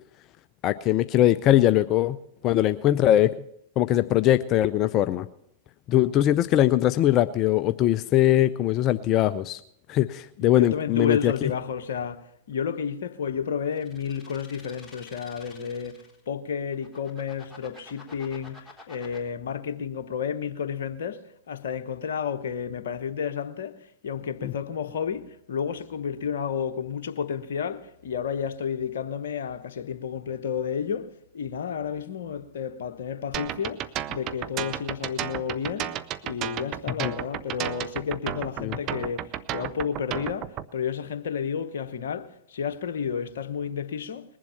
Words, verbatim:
a qué me quiero dedicar y ya luego, cuando la encuentra, debe, como que se proyecta de alguna forma. ¿Tú, tú sientes que la encontraste muy rápido o tuviste como esos altibajos? De bueno, Tuve, me tuve metí esos aquí. altibajos, o sea, yo lo que hice fue, yo probé mil cosas diferentes, o sea, desde póker, e-commerce, dropshipping, eh, marketing, o probé mil cosas diferentes hasta que encontré algo que me pareció interesante y aunque empezó como hobby, luego se convirtió en algo con mucho potencial y ahora ya estoy dedicándome a casi a tiempo completo de ello y nada, ahora mismo eh, para tener paciencia de que todo siga saliendo bien y ya está, la verdad, pero sí que entiendo a la Sí. gente que que va un poco perdida, pero yo a esa gente le digo que al final, si has perdido y estás muy indeciso,